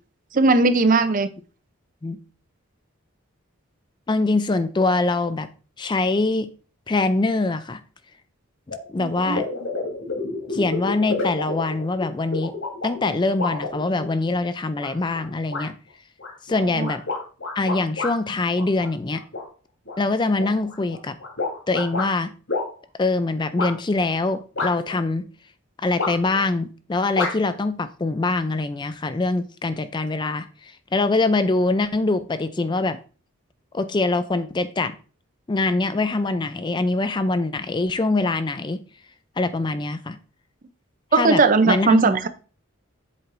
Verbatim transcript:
ซึ่งมันไม่ดีมากเลยบางจริงส่วนตัวเราแบบใช้แพลนเนอร์อะค่ะแบบว่าเขียนว่าในแต่ละวันว่าแบบวันนี้ตั้งแต่เริ่มวันอะค่ะว่าแบบวันนี้เราจะทำอะไรบ้างอะไรเงี้ยส่วนใหญ่แบบอ่ะอย่างช่วงท้ายเดือนอย่างเงี้ยเราก็จะมานั่งคุยกับตัวเองว่าเออเหมือนแบบเดือนที่แล้วเราทำอะไรไปบ้างแล้วอะไรที่เราต้องปรับปรุงบ้างอะไรเงี้ยค่ะเรื่องการจัดการเวลาแล้วเราก็จะมาดูนั่งดูปฏิทินว่าแบบโอเคเราควรจะจัดงานเนี้ยไว้ทำวันไหนอันนี้ไว้ทำวันไหนช่วงเวลาไหนอะไรประมาณเนี้ยค่ะก็คือถ้าแบบจัดลำดับมานั่ง ความสำคัญ